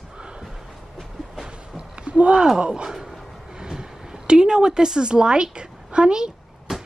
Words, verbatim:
Whoa. Do you know what this is like, honey?